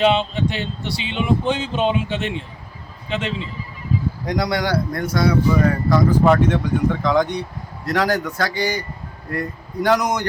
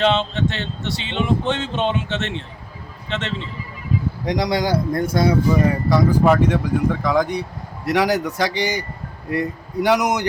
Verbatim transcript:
ਜਾਂ ਇੱਥੇ ਤਹਿਸੀਲ ਵੱਲੋਂ ਕੋਈ ਵੀ ਪ੍ਰੋਬਲਮ ਕਦੇ ਨਹੀਂ ਆਈ, ਕਦੇ ਵੀ ਨਹੀਂ ਆਈ। ਇਹਨਾਂ ਮੇਰਾ ਮੇਰੇ ਸਾਹ ਕਾਂਗਰਸ ਪਾਰਟੀ ਦੇ ਬਲਜਿੰਦਰ ਕਾਲਾ ਜੀ, ਜਿਨ੍ਹਾਂ ਨੇ ਦੱਸਿਆ ਕਿ ਇਹਨਾਂ ਨੂੰ